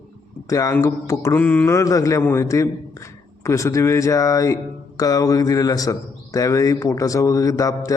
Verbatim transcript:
ते अंग पकडून न धरल्यामुळे ते प्रसूती वेळेच्या कळा वगैरे दिलेल्या असतात त्यावेळी पोटाचा वगैरे दाब त्या